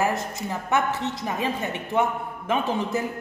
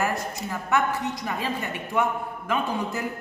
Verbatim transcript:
Tu n'as pas pris, tu n'as rien pris avec toi dans ton hôtel